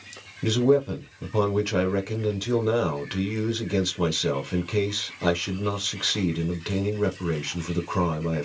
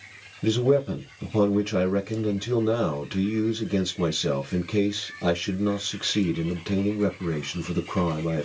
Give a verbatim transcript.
It is a weapon upon which I reckoned until now to use against myself in case I should not succeed in obtaining reparation for the crime I have